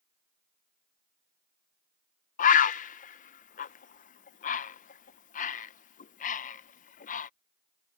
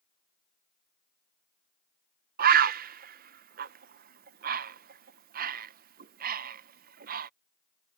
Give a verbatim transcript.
(no speech)